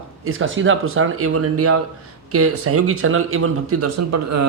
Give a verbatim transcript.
इसका सीधा प्रसारण एवन इंडिया के सहयोगी चैनल एवन भक्ति दर्शन पर